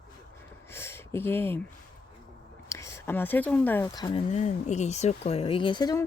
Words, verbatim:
이게 아마 세종다역 가면은 이게 있을 거예요. 이게 세종